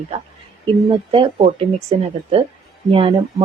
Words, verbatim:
ഇന്നത്തെ പോട്ടി മിക്സിനകത്ത് ഞാൻ